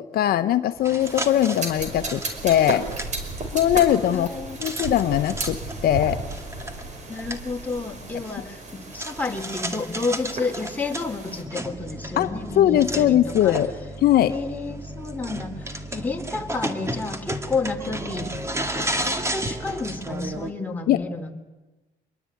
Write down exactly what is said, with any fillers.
かなんかそういうところに泊まりたくって、そうなるともう手段がなくって。なるほど。要はサファリってど動物、野生動物ってことですよね。あ、そうですそうです。はい。えー、そうなんだ。レンタカーでじゃあ結構な距離、本当に近いんですかね、そういうのが見れるの。